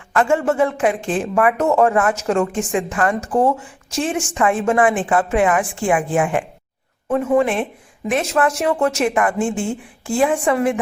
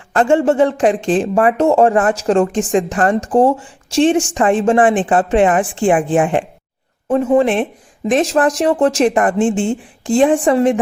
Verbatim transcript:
अगल बगल करके बांटो और राज करो के सिद्धांत को चिरस्थायी बनाने का प्रयास किया गया है। उन्होंने देशवासियों को चेतावनी दी कि यह संविधान